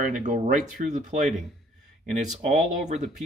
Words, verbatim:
and it go right through the plating, and it's all over the piece.